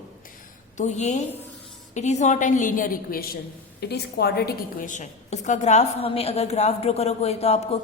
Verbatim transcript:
तो ये it is not an linear equation, it is quadratic equation. उसका graph हमें अगर ग्राफ ड्रॉ करो कोई तो आपको